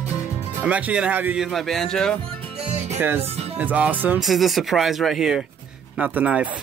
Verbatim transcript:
I'm actually gonna have you use my banjo because it's awesome. This is the surprise right here, not the knife.